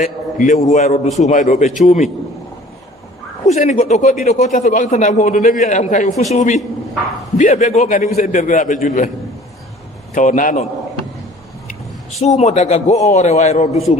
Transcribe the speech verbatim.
lewru wayroddu suumay ɗo ɓe cuumi useni goɗɗo ko ɗiɗo ko tato ɓamtana ko ndu wiya yam kañum fu suumi mbiya ɓe gongani useni derɗiraɓe julɓe taw na noon suumo daga go'ore wayroddu suuma